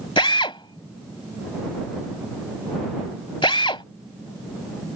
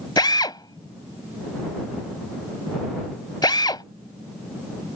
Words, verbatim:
(no speech)